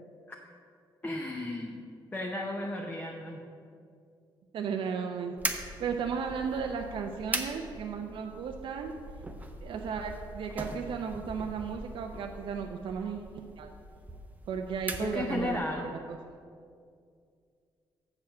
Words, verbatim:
Selena Gómez o Rihanna. Selena Gómez. Pero estamos hablando de las canciones que más nos gustan. O sea, de qué artista nos gusta más la música o qué artista nos gusta más en general. Porque hay porque en general.